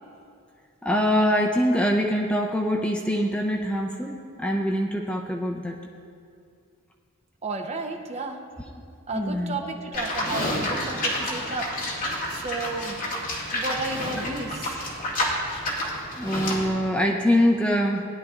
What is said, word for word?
Uh, I think uh, we can talk about is the internet harmful? I'm willing to talk about that. All right, yeah. A good topic to talk about, a good topic to take up. So, what are your views? Uh, I think. Uh,